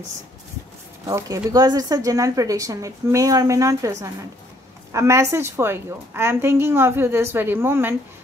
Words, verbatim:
Okay, because it's a general prediction, it may or may not resonate. A message for you. I am thinking of you this very moment.